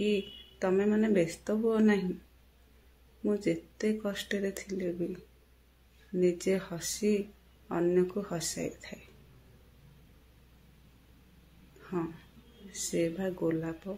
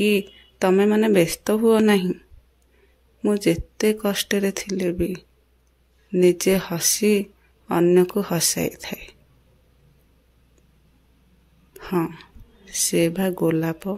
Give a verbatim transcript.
ତମେ ମାନେ ବ୍ୟସ୍ତ ହୁଅ ନାହିଁ। ମୁଁ ଯେତେ କଷ୍ଟରେ ଥିଲେ ବି ନିଜେ ହସି ଅନ୍ୟକୁ ହସାଇଥାଏ। ହଁ, ସେ ବା ଗୋଲାପ।